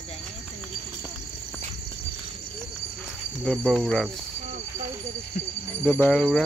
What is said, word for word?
The Boras. The Boras.